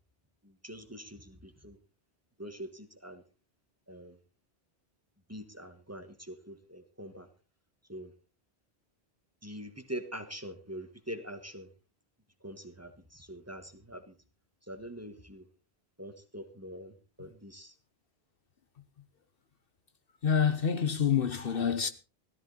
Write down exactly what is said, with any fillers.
You just go straight to the bathroom, brush your teeth and um bath and go and eat your food, then come back. So the repeated action, your repeated action becomes a habit. So that's a habit. So I don't know if you want to talk more on this. Yeah, thank you so much for that.